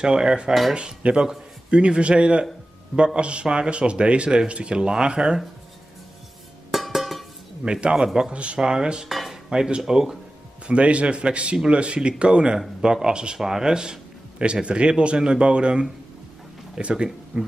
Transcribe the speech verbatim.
Cell airfryers. Je hebt ook universele bakaccessoires zoals deze. Deze is een stukje lager. Metalen bakaccessoires. Maar je hebt dus ook van deze flexibele siliconen bakaccessoires. Deze heeft ribbels in de bodem. Heeft ook een